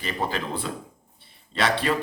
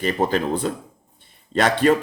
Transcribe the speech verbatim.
que é hipotenusa. E aqui eu